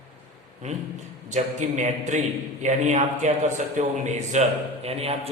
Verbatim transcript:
जबकि मेट्री यानी आप क्या कर सकते हो, मेजर यानी आप